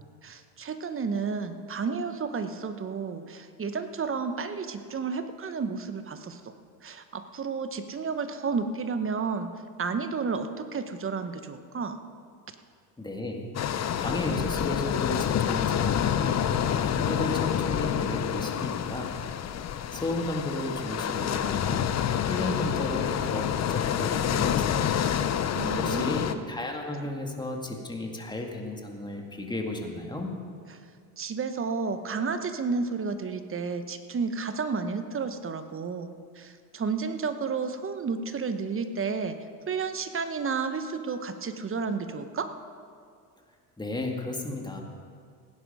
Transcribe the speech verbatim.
최근에는 방해 요소가 있어도 예전처럼 빨리 집중을 회복하는 모습을 봤었어. 앞으로 집중력을 더 높이려면 난이도를 어떻게 조절하는 게 좋을까? 네, 방해 요소 속에서도 진정을 잘하려면 조금 천천히 해보고 싶습니다. 소음 정도를 중심으로 훈련 동작을 더 복잡하게 해보세요. 혹시 다양한 환경에서 집중이 잘 되는 상황을 비교해 보셨나요? 집에서 강아지 짖는 소리가 들릴 때 집중이 가장 많이 흐트러지더라고. 점진적으로 소음 노출을 늘릴 때 훈련 시간이나 횟수도 같이 조절하는 게 좋을까? 네, 그렇습니다.